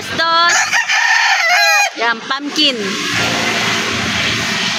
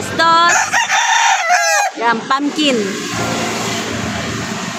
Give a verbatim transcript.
dos. Yan, pumpkin.